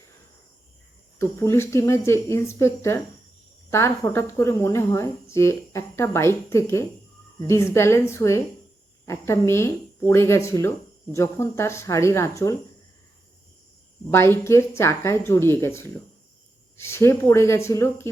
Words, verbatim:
তো পুলিশ টিমের যে ইন্সপেক্টর, তার হঠাৎ করে মনে হয় যে একটা বাইক থেকে ডিসব্যালেন্স হয়ে একটা মেয়ে পড়ে গেছিল যখন তার শাড়ির আঁচল বাইকের চাকায় জড়িয়ে গেছিল। সে পড়ে গেছিল